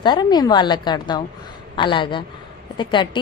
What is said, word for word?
ఇస్తారో మేము వాళ్ళకి కడతాం అలాగా. అయితే కట్టి